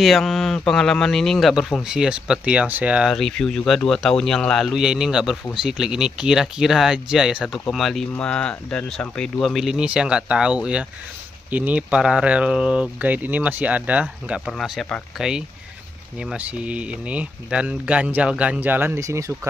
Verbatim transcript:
Yang pengalaman ini nggak berfungsi ya, seperti yang saya review juga dua tahun yang lalu ya, ini nggak berfungsi. Klik ini kira-kira aja ya satu koma lima dan sampai dua mili ini saya nggak tahu ya. Ini paralel guide ini masih ada, nggak pernah saya pakai. Ini masih ini, dan ganjal-ganjalan di sini suka